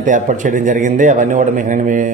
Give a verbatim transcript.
ఏర్పాటు చేయడం జరిగింది. అవన్నీ కూడా మీకు